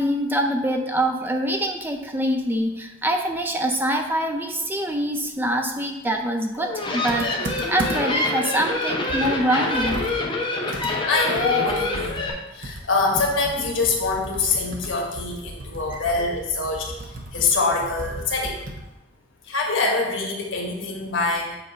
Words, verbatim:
Been on a bit of a reading kick lately. I finished a sci-fi re- series last week that was good, but I'm ready for something more grounding. I know what you mean. Um, sometimes you just want to sink your teeth into a well-researched historical setting. Have you ever read anything by